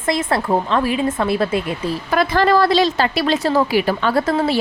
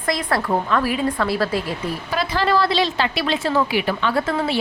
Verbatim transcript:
S I സംഘവും ആ വീടിന് സമീപത്തേക്ക് എത്തി. പ്രധാന വാതിലിൽ തട്ടി വിളിച്ചു നോക്കിയിട്ടും അകത്തുനിന്ന്